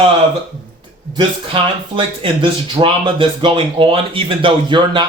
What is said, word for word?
of this conflict and this drama that's going on, even though you're not